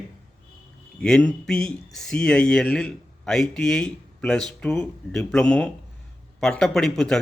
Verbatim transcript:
N P C I L will I T I plus two diploma பட்டப்படிப்பு